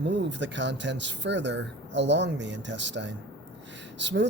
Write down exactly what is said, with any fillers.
move the contents further along the intestine. Smooth